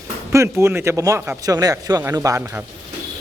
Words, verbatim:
พื้นปูนนี่จะบ่เหมาะครับช่วงแรกช่วงอนุบาลครับ